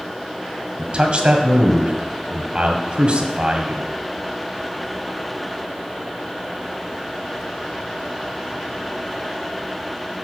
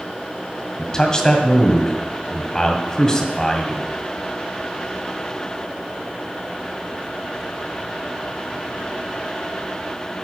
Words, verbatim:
Touch that wound, and I'll crucify you.